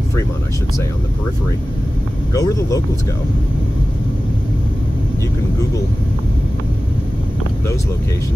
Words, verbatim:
Fremont, I should say, on the periphery, go where the locals go. You can Google those locations.